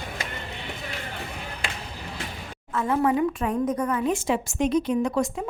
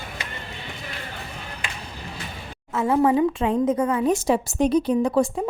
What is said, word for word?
అలా మనం ట్రైన్ దిగగానే స్టెప్స్ దిగి కిందకు వస్తే